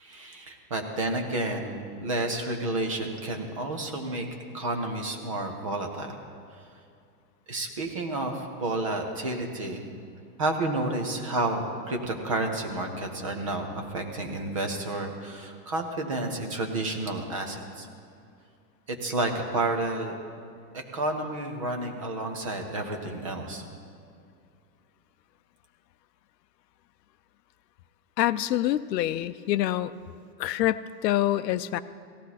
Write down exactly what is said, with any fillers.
But then again, less regulation can also make economies more volatile. Speaking of volatility, have you noticed how cryptocurrency markets are now affecting investor confidence in traditional assets? It's like a parallel economy running alongside everything else. Absolutely. You know, crypto is